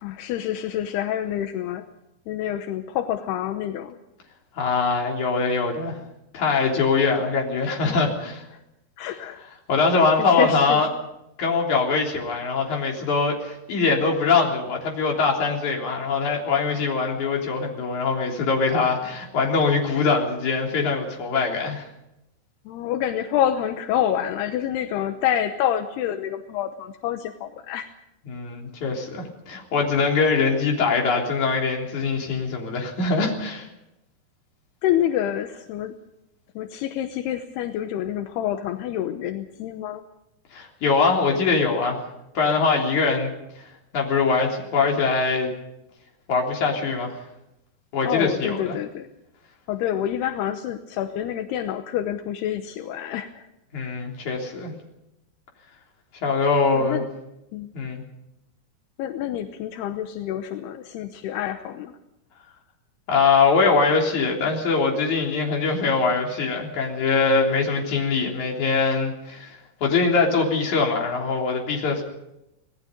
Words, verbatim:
啊，是是是是是，还有那个什么，那那有什么泡泡糖那种。啊，有的有的，太久远了感觉。我当时玩这泡泡确实。糖，跟我表哥一起玩，然后他每次都一点都不让着我，他比我大三岁嘛，然后他玩游戏玩的比我久很多，然后每次都被他玩弄于股掌之间，非常有挫败感。哦，我感觉泡泡糖可好玩了，就是那种带道具的那个泡泡糖，超级好玩。嗯，确实，我只能跟人机打一打，增长一点自信心什么的。但那个什么什么七 K 七 K 四三九九那种泡泡糖，它有人机吗？有啊，我记得有啊，不然的话一个人那不是玩起玩起来玩不下去吗？我记得哦，对是有的。对对对，哦，对，我一般好像是小学那个电脑课跟同学一起玩。嗯，确实，小时哦，候，那嗯。那那你平常就是有什么兴趣爱好吗？啊，我也玩游戏，但是我最近已经很久没有玩游戏了，感觉没什么精力。每天，我最近在做毕设嘛，然后我的毕设